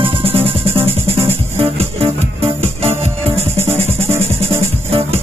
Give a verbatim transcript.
(no speech)